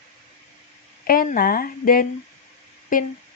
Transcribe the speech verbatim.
Ena dan Pin